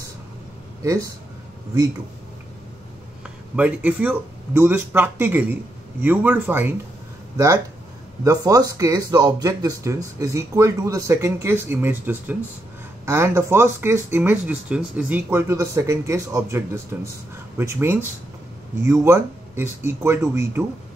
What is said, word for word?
is V two. But if you do this practically, you will find that the first case, the object distance, is equal to the second case image distance, and the first case image distance is equal to the second case object distance, which means U one is equal to V two